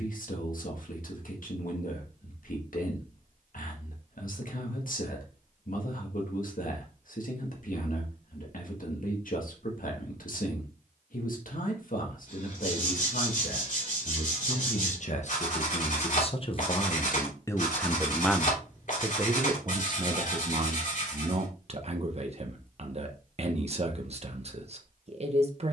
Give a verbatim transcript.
He stole softly to the kitchen window and peeped in. And, as the cow had said, Mother Hubbard was there, sitting at the piano and evidently just preparing to sing. He was tied fast in a baby's high chair and was thumping his chest with his knees in such a violent and ill-tempered manner that Davy at once made up his mind not to aggravate him under any circumstances. It is